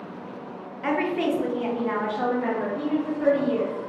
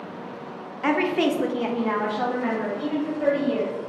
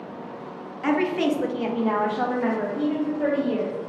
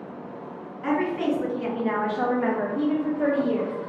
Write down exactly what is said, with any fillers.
Every face looking at me now I shall remember, even for thirty years.